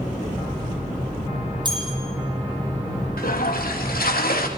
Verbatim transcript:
(no speech)